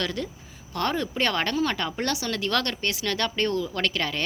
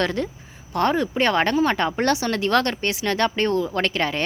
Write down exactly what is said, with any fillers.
வருது. பாரு இப்படி அவள் அடங்க மாட்டா அப்படிலாம் சொன்ன திவாகர் பேசினதை அப்படியே உடைக்கிறாரு.